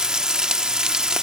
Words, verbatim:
(no speech)